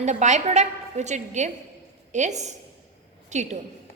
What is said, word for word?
and the byproduct which it gives is ketone.